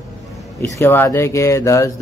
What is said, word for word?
इसके बाद है कि दस